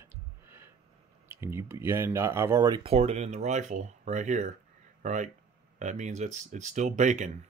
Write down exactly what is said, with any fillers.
And you and I've already poured it in the rifle right here. All right, that means it's it's still baking.